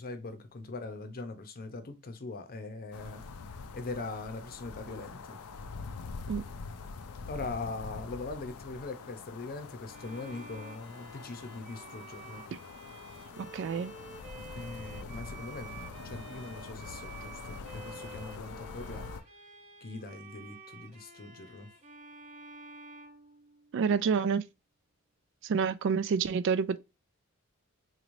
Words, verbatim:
Cyborg, a quanto pare, aveva già una personalità tutta sua e... ed era una personalità violenta. Mm. Ora la domanda che ti voglio fare è questa: praticamente questo mio amico ha deciso di distruggerlo. Ok. Eh, ma secondo me, cioè, io non so se sia giusto, perché adesso chiamo pronta propria, chi gli dà il diritto di distruggerlo? Hai ragione. Se no è come se i genitori pot-